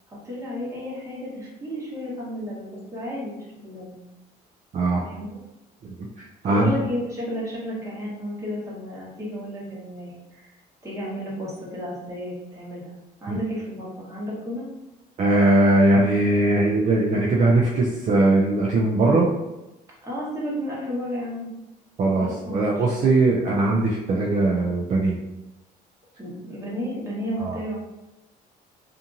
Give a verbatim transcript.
حط لي عليه اي حاجه تخليه شويه طعم اللبن، بس عالي مش في اللبن. اه. فاهمني؟ بقول لك ايه، انت شكلك شكلك جعان قوي كده، طب ما تيجي اقول لك ان تيجي اعمل لك وصفه كده على السريع تعملها. عندك ايه في المطبخ؟ عندك تونه؟ آه يعني يعني كده هنفكس آه، الاكل من بره. اه سيبك من الاكل بره يا عم. خلاص لا، بصي انا عندي في الثلاجه بانيه. بانيه؟ بانيه اه. مطيع.